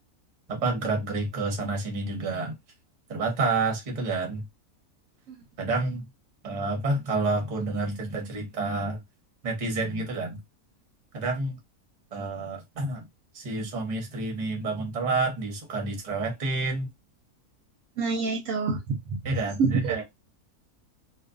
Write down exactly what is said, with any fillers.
apa gerak-gerik ke sana sini juga terbatas gitu kan. Kadang eh, apa kalau aku dengar cerita-cerita netizen gitu kan, kadang eh, si suami istri ini bangun telat, disuka dicerewetin, Nah, ya itu. ya kan? Jadi kayak